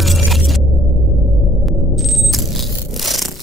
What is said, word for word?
(no speech)